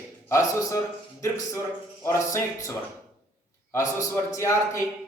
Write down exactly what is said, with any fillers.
ह्रस्व स्वर, दीर्घ स्वर और संयुक्त स्वर। ह्रस्व स्वर चार थे,